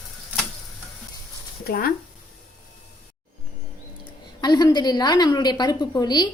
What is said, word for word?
அல்ஹம்துலில்லாஹ் நம்மளுடைய பருப்பு போலி